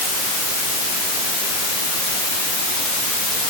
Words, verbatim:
(no speech)